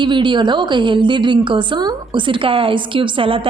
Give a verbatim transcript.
ఈ వీడియోలో ఒక హెల్దీ డ్రింక్ కోసం ఉసిరికాయ ఐస్ క్యూబ్స్ ఎలా